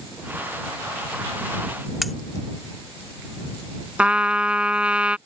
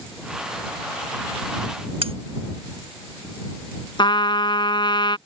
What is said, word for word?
(no speech)